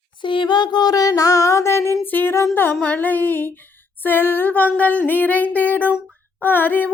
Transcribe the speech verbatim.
சிவகுருநாதனின் சிறந்த மலை, செல்வங்கள் நிறைந்திடும் அறிவு